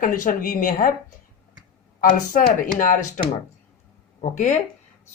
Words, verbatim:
condition we may have ulcer in our stomach. Okay.